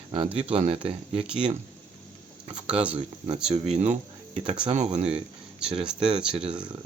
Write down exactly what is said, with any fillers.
Дві планети, які вказують на цю війну, і так само вони через те, через